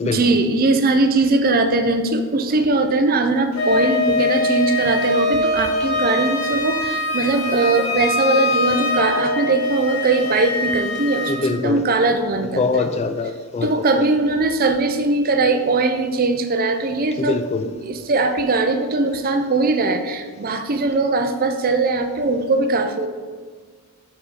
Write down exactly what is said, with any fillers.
जी, बिल्कुल। ये सारी चीज़ें कराते रहना चाहिए। उससे क्या होता है ना, अगर आप ऑयल वगैरह चेंज कराते रहोगे तो आपकी गाड़ी में से वो मतलब अ, वैसा वाला धुआँ जो का आपने देखा होगा कई बाइक निकलती है उसमें से एकदम बिल्कुल, काला धुआँ निकलता है। बहुत ज़्यादा, तो बहुत वो ज़्यादा। कभी उन्होंने सर्विस ही नहीं कराई, ऑयल नहीं चेंज कराया, तो ये सब बिल्कुल, इससे आपकी गाड़ी को तो नुकसान हो ही रहा है। बाकी जो लोग आस-पास चल रहे हैं आपके उनको भी काफ़ी